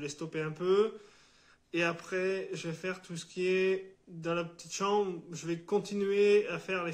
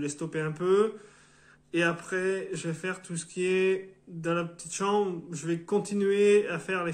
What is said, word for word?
Je vais stopper un peu. Et après, je vais faire tout ce qui est dans la petite chambre. Je vais continuer à faire les